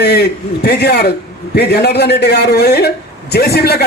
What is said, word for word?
KCR P Janardhan Reddy గారు పోయి జేసీబీలకు